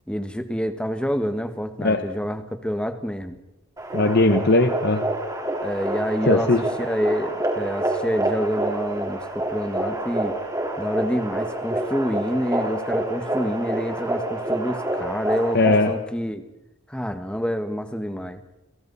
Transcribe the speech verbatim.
E ele, jo- e ele tava jogando, né? O Fortnite, ele É, jogava campeonato mesmo. a gameplay, é. É, e aí Você eu assiste? assistia ele, é, assistia ele jogando lá uns campeonatos e da hora demais, construindo, e os caras construindo, ele entra nas construções dos caras, é uma construção É, que, caramba, é massa demais.